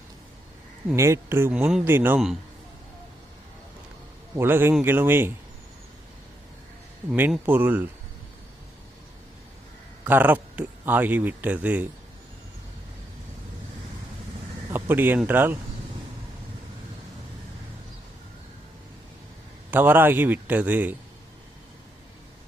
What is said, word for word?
நேற்று முன்தினம் உலகெங்கிலுமே மென்பொருள் கரப்ட் ஆகிவிட்டது. அப்படியென்றால் தவறாகிவிட்டது.